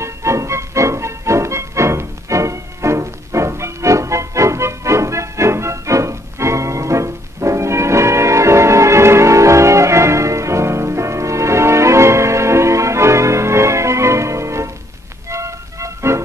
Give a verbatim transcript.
(no speech)